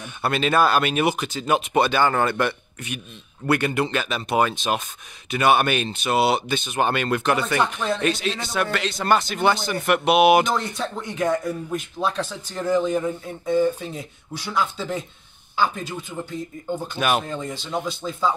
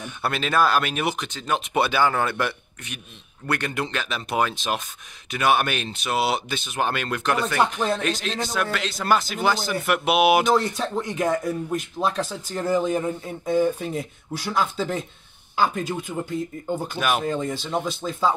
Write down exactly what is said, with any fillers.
I mean, in our, I mean, you look at it, not to put a downer on it, but if you Wigan don't get them points off, do you know what I mean? So this is what I mean. We've got well, to exactly, think it's in, in it's a way, it's a massive lesson way, for board. You know, you take what you get, and we, like I said to you earlier in, in uh, thingy, we shouldn't have to be happy due to other club no. failures. And obviously, if that